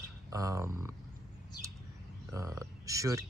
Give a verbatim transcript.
um, uh, should